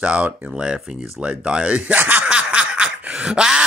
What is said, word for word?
out and laughing. He's led dying.